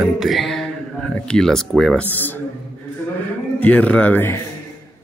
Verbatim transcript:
Aquí las cuevas. Tierra de